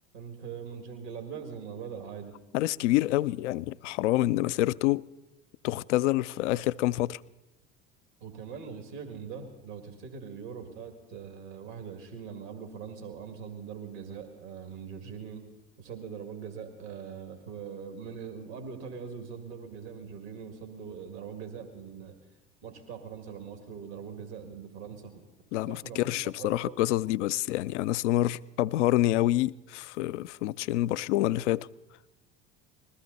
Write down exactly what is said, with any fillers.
كان في مونشنجلادباخ زي ما بدأ عادي. حارس كبير قوي يعني، حرام ان مسيرته تختزل في اخر كام فترة. وكمان غسيل من ده، لو تفتكر اليورو بتاعت آه، واحد وعشرين لما قابلوا فرنسا وقام صد ضربة جزاء آه، من جورجينيو، وصد ضربات جزاء آه، في من قبل ايطاليا، قصدي صد ضربة جزاء من جورجينيو، وصد ضربات جزاء في الماتش بتاع فرنسا لما وصلوا ضربات جزاء ضد فرنسا. لا ما شفت لما افتكرش بصراحة القصص دي، بس يعني انا سومر ابهرني قوي في في ماتشين برشلونة اللي فاتوا.